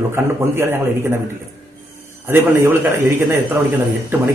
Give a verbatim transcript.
കണ്ണ് പൊന്തിയാണ് ഞങ്ങൾ ഇരിക്കുന്ന വീട്ടിൽ. അതേപോലെ ഇവൾക്ക് ഇരിക്കുന്ന എത്ര മണിക്കെന്നറിയാം? എട്ട് മണി